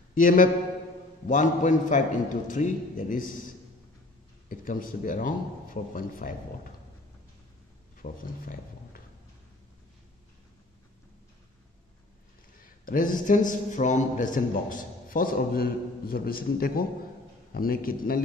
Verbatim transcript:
E M F one point five into three, that is, it comes to be around four point five volt. four point five volt. Resistance from resistance box. First observation देखो हमने कितना